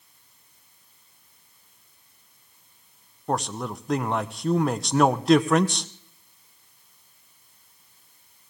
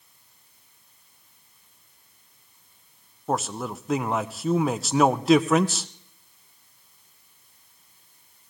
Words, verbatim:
Of course, a little thing like you makes no difference.